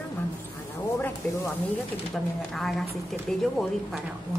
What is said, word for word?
Manos a la obra. Espero, amiga, que tú también hagas este bello body para un